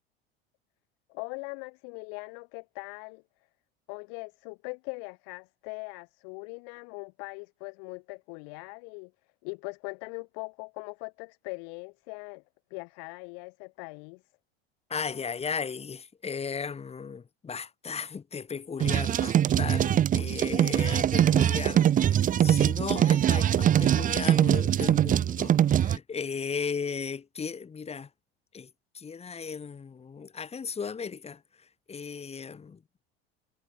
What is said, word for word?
Hola Maximiliano, ¿qué tal? Oye, supe que viajaste a Surinam, un país pues muy peculiar y, y pues cuéntame un poco cómo fue tu experiencia viajar ahí a ese país. Ay, ay, ay. Em, bastante peculiar, bastante peculiar. Si no, el país más peculiar del mundo. Eh, que, mira, eh, queda en, acá en Sudamérica. em,